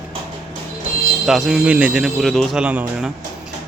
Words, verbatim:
ਦਸਵੇਂ ਮਹੀਨੇ ਜਿਹਨੇ ਪੂਰੇ ਦੋ ਸਾਲਾਂ ਦਾ ਹੋ ਜਾਣਾ।